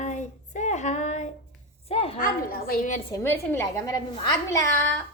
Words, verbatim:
हाय, say hi, say hi. आज मिला वही मेरे से मेरे से मिलाएगा मेरा भी आज मिला